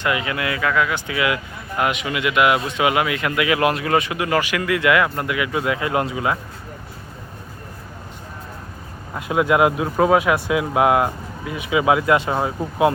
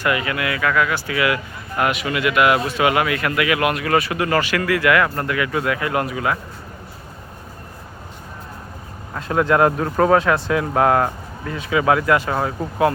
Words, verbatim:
আচ্ছা, এখানে কাকার কাছ থেকে শুনে যেটা বুঝতে পারলাম, এখান থেকে লঞ্চগুলো শুধু নরসিংদী যায়। আপনাদেরকে একটু দেখাই লঞ্চগুলা। আসলে যারা দূর প্রবাসে আছেন বা বিশেষ করে বাড়িতে আসা হয় খুব কম